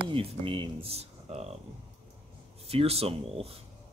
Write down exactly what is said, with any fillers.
believe means um, fearsome wolf.